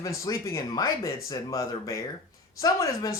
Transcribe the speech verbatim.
been sleeping in my bed, said Mother Bear. Someone has been